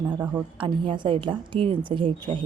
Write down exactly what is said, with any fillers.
आहोत आणि ह्या साईडला तीन इंच घ्यायची आहे.